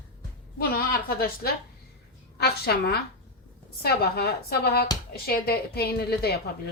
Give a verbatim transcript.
Bunu arkadaşlar akşama, sabaha, sabaha şeyde peynirli de yapabilirsiniz.